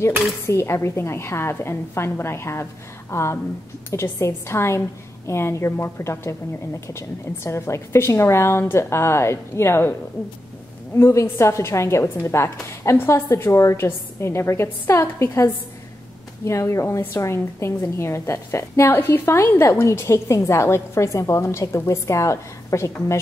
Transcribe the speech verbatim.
immediately see everything I have and find what I have. Um, it just saves time, and you're more productive when you're in the kitchen instead of like fishing around, uh, you know, moving stuff to try and get what's in the back. And plus the drawer just, it never gets stuck because, you know, you're only storing things in here that fit. Now, if you find that when you take things out, like for example, I'm gonna take the whisk out, or take the measure